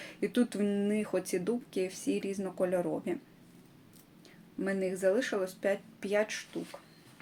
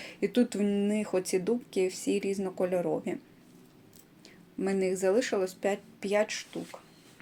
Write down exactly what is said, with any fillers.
І тут в них оці дубки всі різнокольорові. У мене їх залишилось п'ять штук.